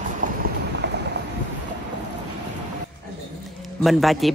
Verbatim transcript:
Mình và chị